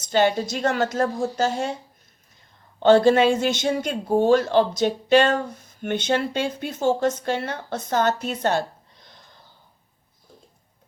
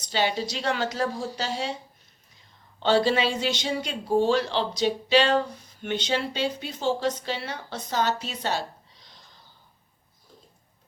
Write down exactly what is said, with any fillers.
strategy का मतलब होता है ऑर्गेनाइजेशन के गोल, ऑब्जेक्टिव, मिशन पे भी फोकस करना और साथ ही साथ